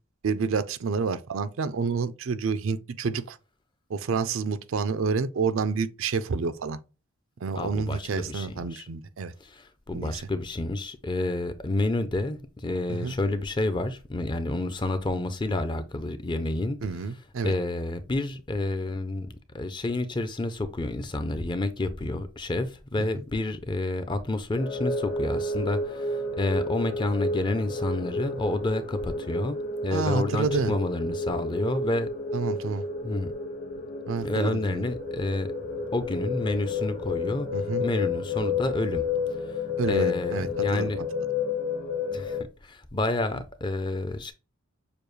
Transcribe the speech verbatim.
Birbiriyle atışmaları var falan filan. Onun çocuğu Hintli çocuk o Fransız mutfağını öğrenip oradan büyük bir şef oluyor falan. Yani Aa, bu onun başka bir hikayesini anlatan bir şeymiş. filmdi. Evet. Bu Neyse. başka bir şeymiş. Ee, menüde Hı e, hı. şöyle bir şey var. Yani onun sanat olmasıyla alakalı yemeğin. Hı hı. Evet. Ee, bir e, şeyin içerisine sokuyor insanları. Yemek yapıyor şef Hı hı. ve bir e, atmosferin içine sokuyor. Aslında e, o mekana gelen insanları o odaya kapatıyor e, ve Aa, oradan hatırladım. çıkmamalarını sağlıyor ve Tamam tamam. hı, Ha, ve hatırladım. önlerine e, o günün menüsünü koyuyor. Hı hı. Menünün sonu da ölüm. Ölüm ölüm. Ee, Evet hatırladım yani hatırladım. bayağı e,